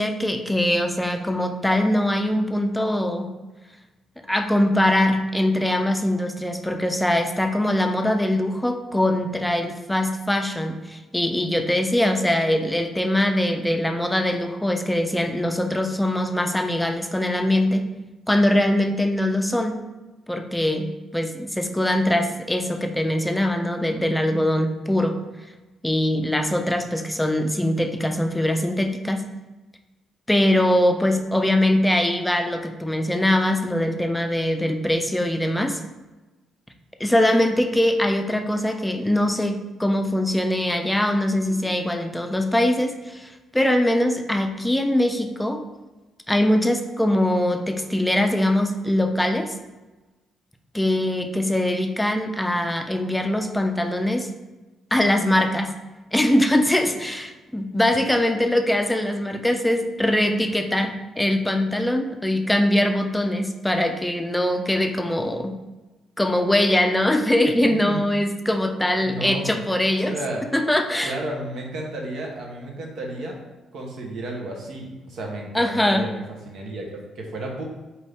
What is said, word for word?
que, que, o sea, como tal, no hay un punto a comparar entre ambas industrias, porque, o sea, está como la moda del lujo contra el fast fashion. Y, y yo te decía, o sea, el, el tema de, de la moda del lujo es que decían, nosotros somos más amigables con el ambiente, cuando realmente no lo son, porque pues se escudan tras eso que te mencionaba, ¿no? De- del algodón puro. Y las otras, pues que son sintéticas, son fibras sintéticas, pero pues obviamente ahí va lo que tú mencionabas, lo del tema de- del precio y demás. Solamente que hay otra cosa que no sé cómo funcione allá o no sé si sea igual en todos los países, pero al menos aquí en México hay muchas como textileras, digamos, locales que, que se dedican a enviar los pantalones a las marcas. Entonces, básicamente lo que hacen las marcas es reetiquetar el pantalón y cambiar botones para que no quede como, como huella, ¿no? De que no es como tal hecho No, por o ellos. sea, claro, a mí me encantaría, a mí me encantaría conseguir algo así. O sea, me encantaría, me Ajá. fascinaría que, que fuera